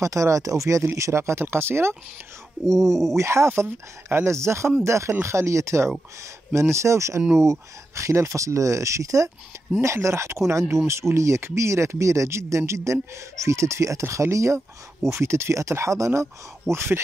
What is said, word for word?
الفترات أو في هذه الإشراقات القصيرة ويحافظ على الزخم داخل الخلية تاعو. ما ننساوش أنه خلال فصل الشتاء النحل راح تكون عنده مسؤولية كبيرة كبيرة جدا جدا في تدفئة الخلية وفي تدفئة الحضنة وفي